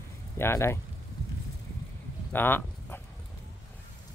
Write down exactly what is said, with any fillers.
Dạ đây đó.